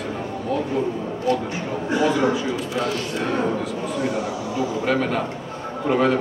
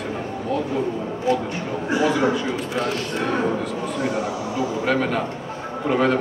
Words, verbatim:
nacionalnom odboru, odlično ozračje u stranci, ovdje smo svi da nakon dugo vremena provedemo